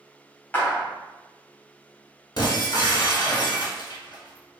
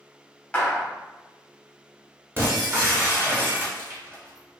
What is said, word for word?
(no speech)